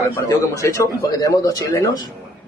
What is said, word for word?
El partido que hemos hecho, porque tenemos dos chilenos